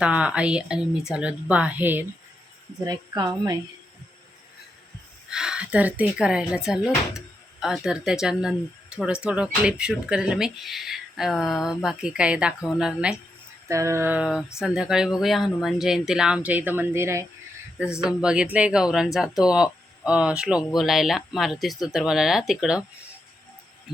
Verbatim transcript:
आत्ता आई आणि मी चालत बाहेर, जरा एक काम आहे तर ते करायला चाललो. तर त्याच्यानंतर थोडं थोडं क्लिप शूट करेल मी, बाकी काय दाखवणार नाही. तर संध्याकाळी बघूया. हनुमान जयंतीला आमच्या इथं मंदिर आहे, तसं तुम्ही बघितलं आहे गौरांचा तो श्लोक बोलायला, मारुती स्तोत्र बोलायला तिकडं